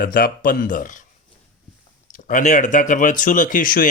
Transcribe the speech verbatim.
અડધા પંદર. આને અડધા કરવા શું લખીશું?